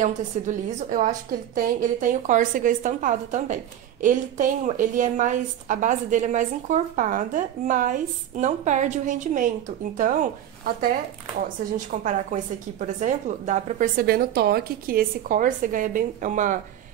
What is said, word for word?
É um tecido liso, eu acho que ele tem, ele tem o córcega estampado também. Ele tem, ele é mais, a base dele é mais encorpada, mas não perde o rendimento. Então, até, ó, se a gente comparar com esse aqui, por exemplo, dá pra perceber no toque que esse córcega é bem, é uma